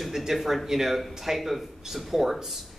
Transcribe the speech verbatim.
the different, you know, type of supports.